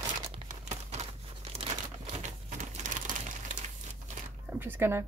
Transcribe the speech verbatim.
I'm just gonna